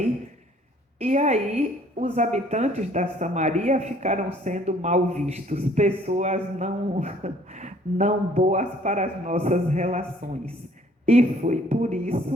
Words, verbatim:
E aí os habitantes da Samaria ficaram sendo mal vistos, pessoas não, não boas para as nossas relações. E foi por isso